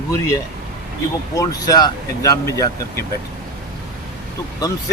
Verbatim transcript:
मजबूरी है कि वो कौन सा एग्ज़ाम में जा कर के बैठे, तो कम से